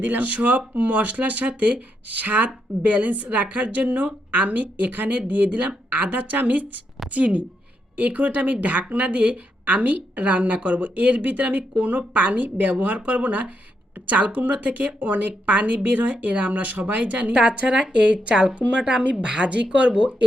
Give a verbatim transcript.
দিলাম। সব মশলার সাথে স্বাদ ব্যালেন্স রাখার জন্য আমি এখানে দিয়ে দিলাম আধা চামচ চিনি। এখন এটা আমি ঢাকনা দিয়ে আমি রান্না করব। এর ভিতরে আমি কোনো পানি ব্যবহার করব না। চাল কুমড়া থেকে অনেক পানি বের হয়, এরা আমরা সবাই জানি। তাছাড়া এই চাল কুমড়াটা আমি ভাজি করব।